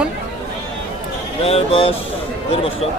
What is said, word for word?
গায়ের বয়স দেড় বছর।